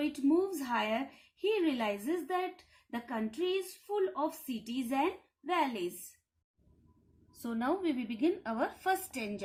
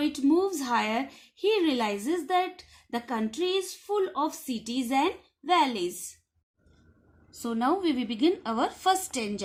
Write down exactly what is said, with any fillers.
it moves higher, he realizes that the country is full of cities and valleys. So now we will begin our first ten